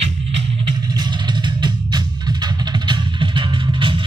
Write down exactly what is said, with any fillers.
(no speech)